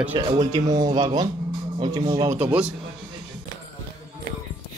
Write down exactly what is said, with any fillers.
Ultimul vagon? Ultimul autobuz?